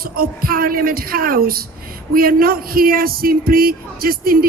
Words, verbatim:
of Parliament House. We are not here simply just in